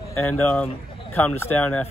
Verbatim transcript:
and um, calmed us down after.